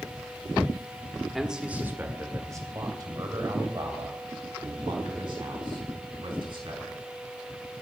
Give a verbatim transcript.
Hence he suspected that his plot to murder Alibaba and plunder his house was discovered.